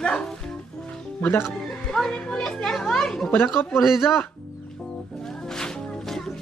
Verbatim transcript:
Magdakop. Ulit pulis na, oy. Magpadakop pulis ah.